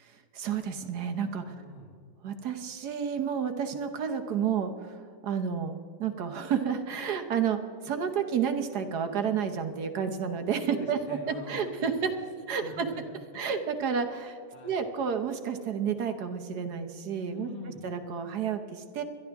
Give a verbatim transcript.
そうですね。なんか、私も私の家族も、あの、なんか、あの、その時何したいかわからないじゃんっていう感じなので。だから、ね、こう、もしかしたら寝たいかもしれないし、もしかしたらこう早起きして